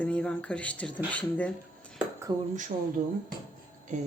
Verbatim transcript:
Ben karıştırdım. Şimdi kavurmuş olduğum e,